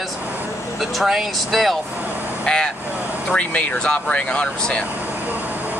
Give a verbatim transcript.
The train stealth at three meters, operating one hundred percent.